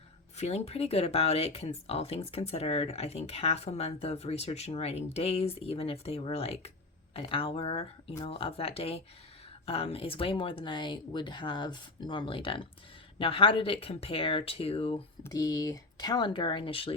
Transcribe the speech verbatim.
Feeling pretty good about it, cons- all things considered. I think half a month of research and writing days, even if they were like an hour, you know, of that day, um, is way more than I would have normally done. Now, how did it compare to the calendar I initially